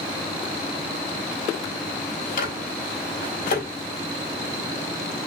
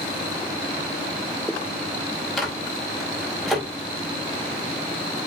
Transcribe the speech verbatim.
(no speech)